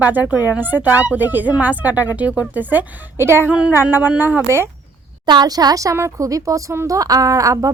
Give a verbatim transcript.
বাজার করে আনছে। তো আপু দেখি যে মাছ কাটাকাটিও করতেছে। এটা এখন রান্না বান্না হবে। তাল শাঁস আমার খুবই পছন্দ, আর আব্বা